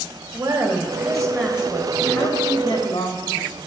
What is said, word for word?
Whoa, there's Maxwell. How did you get lost?